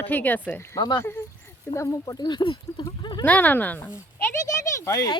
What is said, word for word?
ঠিক আছে মামা তুমি আম্মু পটি না না না না এদিকে এদিকে